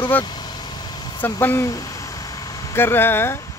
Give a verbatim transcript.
पूर्वक संपन्न कर रहा है।